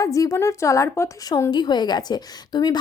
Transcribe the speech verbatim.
জীবনের চলার পথে সঙ্গী হয়ে গেছে। তুমি